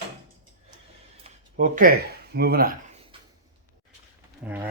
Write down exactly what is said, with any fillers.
Okay, moving on. All right.